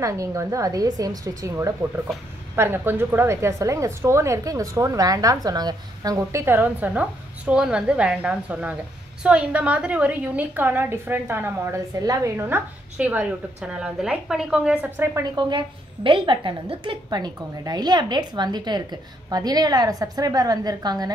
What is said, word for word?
நாங்கள் இங்கே வந்து அதே சேம் ஸ்டிச்சிங்கோட போட்டிருக்கோம் பாருங்கள். கொஞ்சம் கூட வித்தியாசம் இல்லை. இங்கே ஸ்டோன் இருக்குது, இங்கே ஸ்டோன் வேண்டான்னு சொன்னாங்க. நாங்கள் ஒட்டி தரோன்னு சொன்னோம், ஸ்டோன் வந்து வேண்டான்னு சொன்னாங்க. ஸோ இந்த மாதிரி ஒரு யூனிக்கான டிஃப்ரெண்ட்டான மாடல்ஸ் எல்லாம் வேணும்னா ஸ்ரீவாரி யூடியூப் சேனலை வந்து லைக் பண்ணிக்கோங்க, சப்ஸ்கிரைப் பண்ணிக்கோங்க, பெல் பட்டன் வந்து கிளிக் பண்ணிக்கோங்க. டெய்லி அப்டேட்ஸ் வந்துகிட்டே இருக்குது. பதினேழாயிரம் சப்ஸ்கிரைபர் வந்திருக்காங்கன்னு